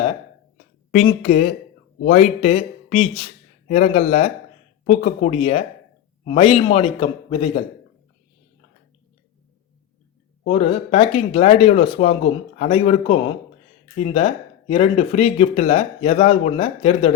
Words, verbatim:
Pink, white, beach நிறங்களில் பூக்கக்கூடிய மயில் மாணிக்கம் விதைகள். ஒரு பேக்கிங் கிளாடியோலஸ் வாங்கும் அனைவருக்கும் இந்த இரண்டு ஃப்ரீ கிஃப்ட்டில் ஏதாவது ஒன்று தேர்ந்தெடு